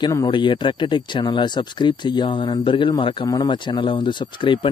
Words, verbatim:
நம்மளுடைய tractor tech சேனலை subscribe செய்யாத நண்பர்கள் மறக்காம நம்ம சேனலை வந்து சப்ஸ்கிரைப் பண்ணி